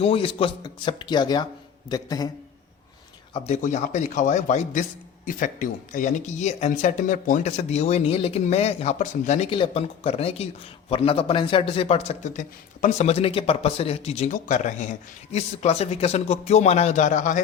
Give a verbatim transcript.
क्यों इसको एक्सेप्ट किया गया देखते हैं। अब देखो यहाँ पे लिखा हुआ है वाई दिस इफेक्टिव, यानी कि ये एनसीईआरटी में पॉइंट ऐसे दिए हुए नहीं है, लेकिन मैं यहाँ पर समझाने के लिए अपन को कर रहे हैं कि वरना तो अपन एनसीईआरटी से पढ़ सकते थे, अपन समझने के पर्पज से चीज़ें को कर रहे हैं। इस क्लासिफिकेशन को क्यों माना जा रहा है